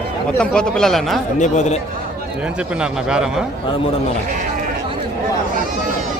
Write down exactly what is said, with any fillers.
మొత్తం పోత పిల్లలేనా? అన్ని పోతులే. ఏం చెప్పినారు నా బేరమా? పదమూడున్నర.